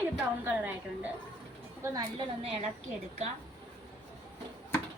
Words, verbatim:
Brown കളറായിട്ടുണ്ട്. അപ്പോൾ നല്ലതൊന്ന് ഇളക്കിയെടുക്കാം.